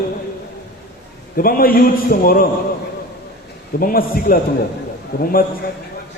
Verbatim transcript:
गोबां मा youths दङ र' गोबां मा सिख्ला दङ गोबां मा